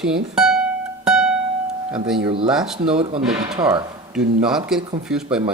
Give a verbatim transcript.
fifteenth, and then your last note on the guitar. Do not get confused by my